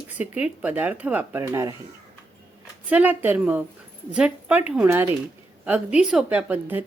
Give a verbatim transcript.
Secret पदार्थ वापरणार आहे. चला तर मग झटपट होणारे अगदी सोप्या पद्धतीने